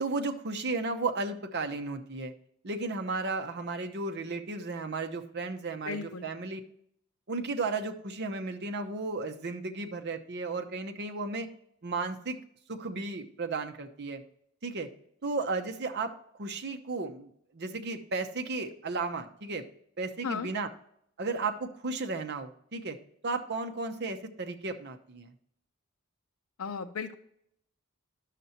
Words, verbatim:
तो वो जो खुशी है ना वो अल्पकालीन होती है। लेकिन हमारा हमारे जो रिलेटिव्स हैं, हमारे जो फ्रेंड्स हैं, हमारी जो बिल्कुल। फैमिली उनके द्वारा जो खुशी हमें मिलती है ना वो ज़िंदगी भर रहती है और कहीं न कहीं वो हमें मानसिक सुख भी प्रदान करती है। ठीक है? तो अ, जैसे आप खुशी को जैसे कि पैसे के अलावा, ठीक है? पैसे के हाँ। बिना अगर आपको खुश रहना हो, ठीक है? तो आप कौन-कौन से ऐसे तरीके अपनाती हैं? अ, बिल्क